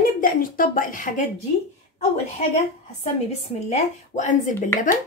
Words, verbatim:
نبدا نطبق الحاجات دي. اول حاجه هسمي بسم الله وانزل باللبن.